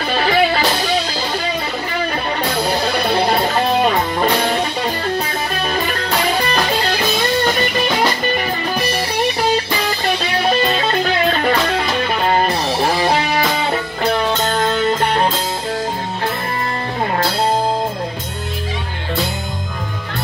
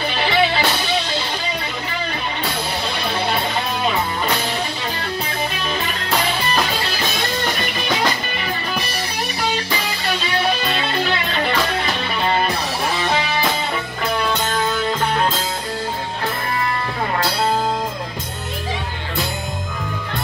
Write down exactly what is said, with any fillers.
(no speech)